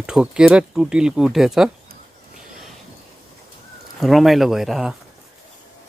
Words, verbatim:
ठोकेर टुटिलको उठेछ रमाइलो भएर